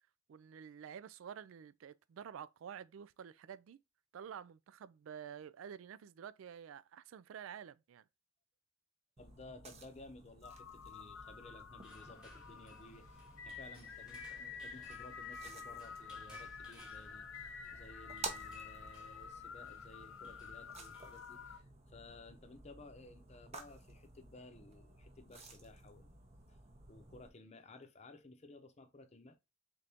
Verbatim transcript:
وإن اللعيبة الصغيرة اللي بت تتدرّب على القواعد دي وفقًا للحاجات دي، طلّع منتخب يبقى قادر ينافس دلوقتي هي أحسن فرق العالم يعني. طب ده طب ده جامد والله حتة الخبير الأجنبي اللي يضبّط الدنيا دي، إحنا فعلًا محتاجين محتاجين خبرات الناس اللي برّه في رياضات كتير زي ال زي ال السباق زي كرة اليد والحاجات دي. فأنت أنت بقى أنت بقى في حتة بقى ال حتة بقى السباحة وال وكرة الماء، عارف عارف إن في رياضة اسمها كرة الماء؟